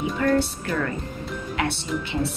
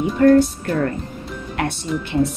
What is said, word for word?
deeper stirring, as you can see.